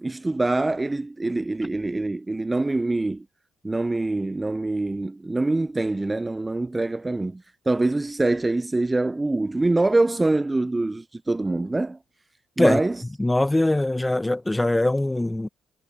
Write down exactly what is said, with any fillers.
estudar, ele, ele, ele, ele, ele, ele não me, me, não me, não me, não me entende, né? Não, não entrega para mim. Talvez os sete aí seja o último. E nove é o sonho do, do- de todo mundo, né? É, Mas nove é- já, já, já é um,